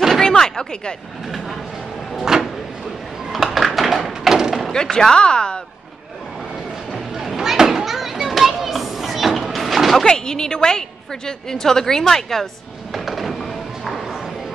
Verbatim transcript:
To the green line. Okay, good. Good job. Okay, you need to wait for just until the green light goes.